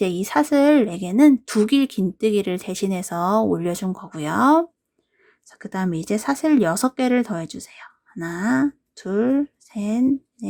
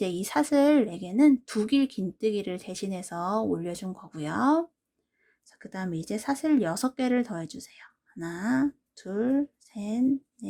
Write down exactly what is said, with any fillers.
이제 이 사슬 네 개는 두 길 긴뜨기를 대신해서 올려준 거고요. 그 다음에 이제 사슬 여섯 개를 더해주세요. 하나, 둘, 셋, 넷,